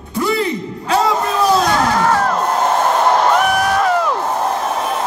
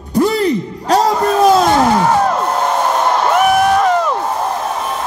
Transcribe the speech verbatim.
three, everyone!